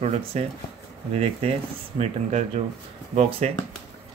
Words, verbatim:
Products है। अभी देखते हैं स्मिटन का जो बॉक्स है